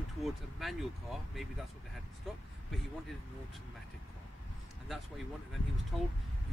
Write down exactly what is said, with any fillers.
towards a manual car, maybe that's what they had in stock, but he wanted an automatic car, and that's what he wanted. And he was told